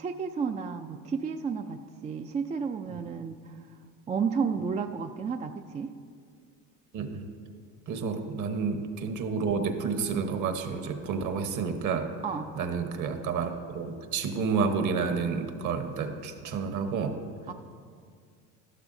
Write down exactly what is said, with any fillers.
책에서나 뭐 티비에서나 봤지 실제로 보면은 엄청 놀랄 것 같긴 하다. 그치? 음. 그래서 나는 개인적으로 넷플릭스를 너가 지금 이제 본다고 했으니까 어. 나는 그 아까 말했고 그 지구마블이라는 걸 일단 추천을 하고 어.